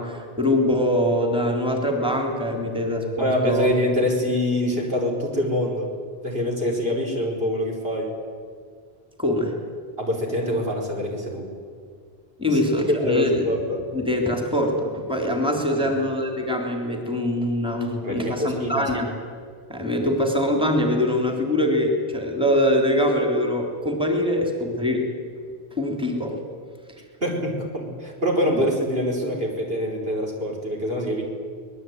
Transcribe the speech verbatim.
rubo da un'altra banca e mi dai da Ma penso che sponsor. diventeresti ricercato in tutto il mondo, perché penso che si capisce un po' quello che fai. Come? Ah, boh, effettivamente come fanno a sapere che sei tu? Io mi, so, Sì, cioè, non si eh, ricorda. mi teletrasporto, poi al massimo servono delle camere, mi metto una- un, un Perché così, passamontagna, eh, mi metto un passamontagna, vedono una figura che, cioè, loro dalle telecamere vedono comparire e scomparire un tipo. no. Però poi non potresti dire a nessuno che fai te nei teletrasporti, perché sennò si capisce.